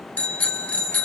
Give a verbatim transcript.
(no speech)